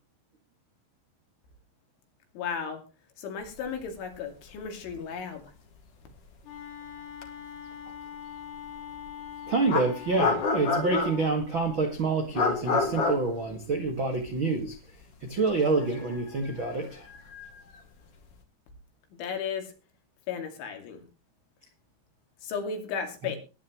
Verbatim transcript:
Wow. So my stomach is like a chemistry lab. Kind of, yeah. It's breaking down complex molecules into simpler ones that your body can use. It's really elegant when you think about it. That is fantasizing. So we've got space.